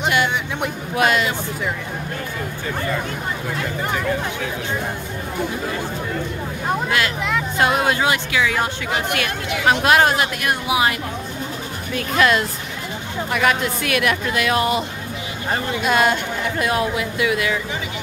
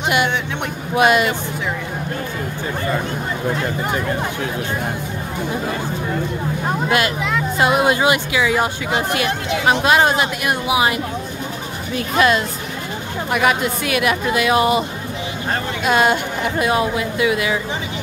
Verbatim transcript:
then we was this area. But so it was really scary. Y'all should go see it. I'm glad I was at the end of the line because I got to see it after they all uh, after they all went through there.